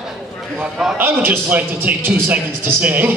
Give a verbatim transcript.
I would just like to take two seconds to say